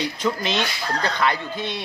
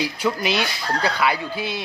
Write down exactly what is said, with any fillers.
ชุดนี้ผมจะขายอยู่ที่